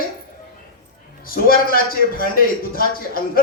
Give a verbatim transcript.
सुवर्णाचे भांडे दुधाचे अंधर